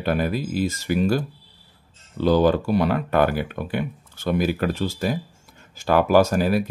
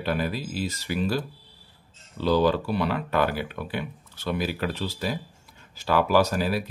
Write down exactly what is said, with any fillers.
అనేది ఈ స్వింగ్ లో వరకు మన టార్గెట్. ఓకే, సో మీరు ఇక్కడ చూస్తే స్టాప్ లాస్ అనేది